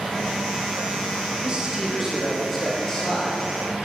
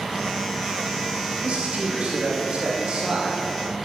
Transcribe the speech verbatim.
This is Tuesday, that's